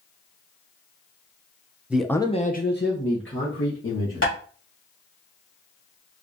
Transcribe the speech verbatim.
The unimaginative need concrete images.